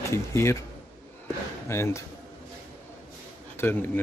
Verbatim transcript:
here and turning